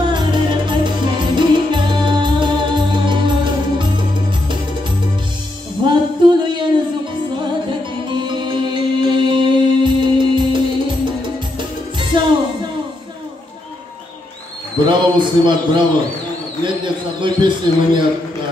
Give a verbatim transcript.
Браво, Муслимат, браво! Нет, нет, с одной песней мы не...